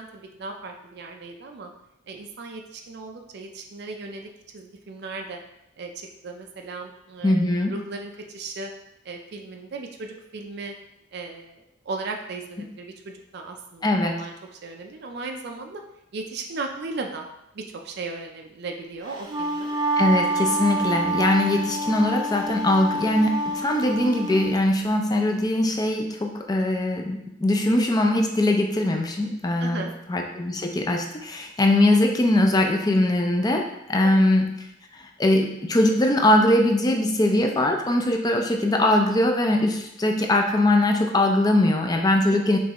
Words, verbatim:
tabii ki daha farklı bir yerdeydi ama, eee, insan yetişkin oldukça yetişkinlere yönelik çizgi filmler de, eee, çıktı. Mesela, Hı eee, hı. Ruhların Kaçışı, eee, filminde bir çocuk filmi, eee, olarak da izlenebilir. Bir çocuk da aslında Evet. ondan çok şey öğrenebilir ama aynı zamanda yetişkin aklıyla da birçok şey öğrenilebiliyor o filmden. Evet, kesinlikle. Yani yetişkin olarak zaten algı yani tam dediğin gibi, yani şu an söylediğin şey çok, eee, düşünmüşüm ama hiç dile getirmemişim. Eee, Hı hı. farklı bir şekil açtı. Yani Miyazaki'nin özellikle filmlerinde, emm, eee, çocukların algılayabileceği bir seviye var. Onu çocuklar o şekilde algılıyor ve üstteki arka manayı çok algılamıyor. Yani ben çocukken